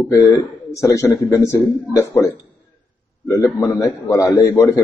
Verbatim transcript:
coupé sélectionné fi benn série def collé loolu lépp mën na nekk voilà léegi boo defee